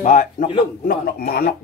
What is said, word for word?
Baik, nok nok nok nok manok.